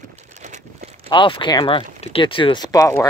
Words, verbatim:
off camera to get to the spot where